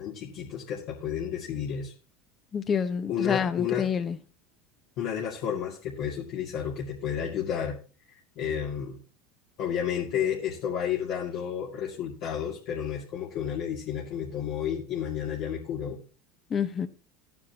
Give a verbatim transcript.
tan chiquitos que hasta pueden decidir eso. Dios, o sea, Una, una, increíble. una de las formas que puedes utilizar o que te puede ayudar, eh, obviamente esto va a ir dando resultados, pero no es como que una medicina que me tomo hoy y mañana ya me curó. Ujú.